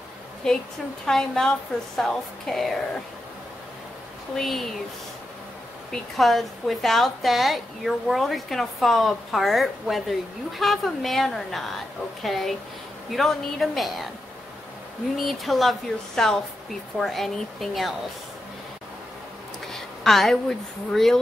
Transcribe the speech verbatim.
Take some time out for self-care. Please. Because without that, your world is going to fall apart, whether you have a man or not, okay? You don't need a man. You need to love yourself before anything else. I would really